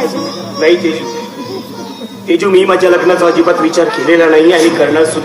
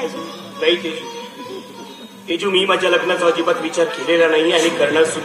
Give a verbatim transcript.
नाही तेजू तेजू मी माझ्या लग्नाचा अजिबात विचार केलेला नाही आणि करणार